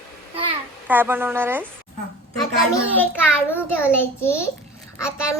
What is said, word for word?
काय बनवणार आहेस? आता मी हे काढून ठेवल्याची. आता